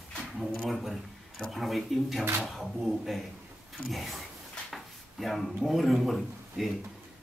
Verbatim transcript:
More body. The one way in town, how boo, eh, yes. Young more than body, eh.